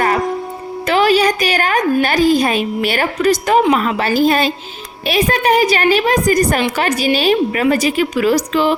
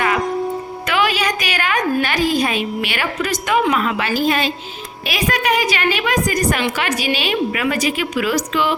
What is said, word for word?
तो यह तेरा नर ही है, मेरा पुरुष तो महाबली है। ऐसा कहे जाने पर श्री शंकर जी ने ब्रह्मा जी के पुरुष को